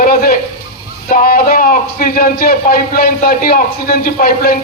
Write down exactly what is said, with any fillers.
गरज आहे. साधा ऑक्सिजनचे पाईपलाईन साठी ऑक्सिजनची पाईपलाईन